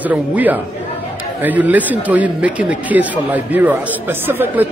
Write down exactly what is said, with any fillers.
President Weah, and you listen to him making the case for Liberia, specifically